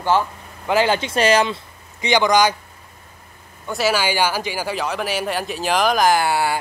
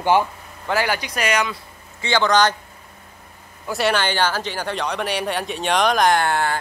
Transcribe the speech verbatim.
có. Và đây là chiếc xe Kia Pride. Con xe này anh chị nào theo dõi bên em thì anh chị nhớ là